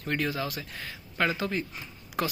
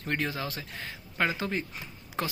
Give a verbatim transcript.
Videos આવશે. પણ તો બી